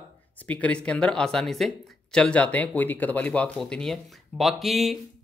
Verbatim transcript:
Speaker इसके अंदर आसानी से चल जाते हैं, कोई दिक्कत वाली बात होती नहीं है। बाकी